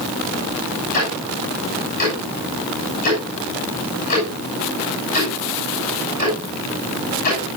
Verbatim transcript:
(no speech)